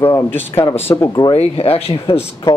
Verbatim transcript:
Um, just kind of a simple gray. Actually, it was called